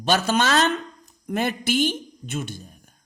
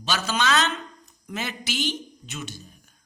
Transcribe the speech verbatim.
वर्तमान में टी जुट जाएगा।